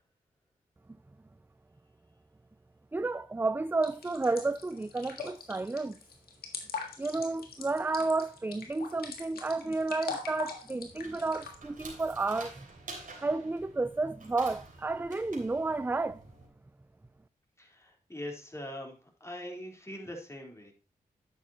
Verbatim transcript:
You know, hobbies also help us to reconnect with silence. You know, when I was painting something, I realized that painting without speaking for hours helped me to process thoughts I didn't know I had. Yes, um, I feel the same way.